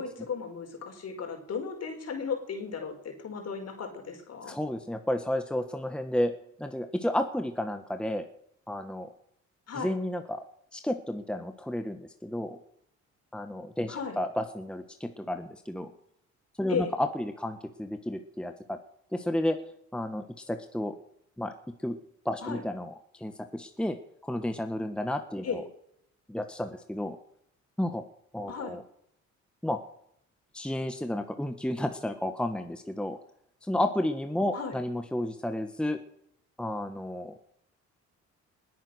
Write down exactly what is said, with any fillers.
ドイツ語も難しいから、どの電車に乗っていいんだろうって戸惑いなかったですか？そうですね、やっぱり最初その辺で、なんていうか、一応アプリかなんかで、あの、事前はい。になんかチケットみたいなのを取れるんですけど、あの、電車とはい。かバスに乗るチケットがあるんですけど、それをなんかアええ。プリで完結できるっていうやつがあって、それで、あの、行き先と、まあ、行く場所はい。みたいなのを検索して、この電車に乗るんだなっていうのをええ。やってたんですけど、なんか、あはい。の、まあ、遅延してたのか運休になってたのかわかんないんですけど、そのアプリにもはい。何も表示されず、あの